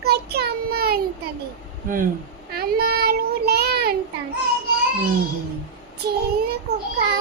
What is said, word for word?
అమ్మ అంటది, అమ్మ అంటాను. చిన్న కుక్క